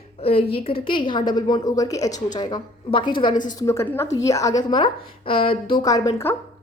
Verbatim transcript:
ये करके यहाँ डबल बॉन्ड ओ करके एच हो जाएगा। बाकी तो वैलेंसीज तुम लोग कर लेना। तो ये आ गया तुम्हारा दो कार्बन का